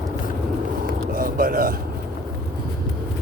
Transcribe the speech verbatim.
Uh, but uh,